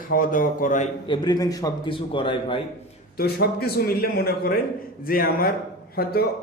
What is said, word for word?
খাওয়া দাওয়া করাই, এভরিথিং সবকিছু করাই ভাই। তো সবকিছু মিললে মনে করেন যে আমার হয়তো